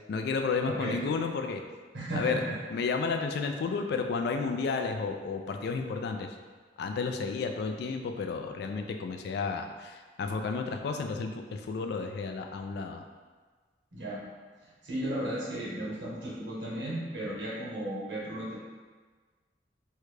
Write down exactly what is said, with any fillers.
No quiero problemas con ninguno porque, a ver, me llama la atención el fútbol, pero cuando hay mundiales o, o partidos importantes, antes lo seguía todo el tiempo, pero realmente comencé a, a enfocarme en otras cosas, entonces el, el fútbol lo dejé a, la- a un lado. Ya. Sí, yo la verdad es que me gusta mucho el fútbol también, pero ya como ver,